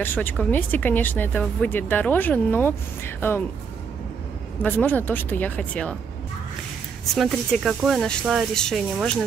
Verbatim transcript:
Горшочка вместе, конечно, это выйдет дороже, но э, возможно то, что я хотела. Смотрите, какое нашла решение. Можно